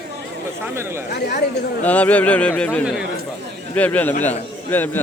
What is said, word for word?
அப்படியே அப்படியே அப்படியே அப்படியே அப்படியே அப்படியே அப்படியே அப்படியே அப்படியே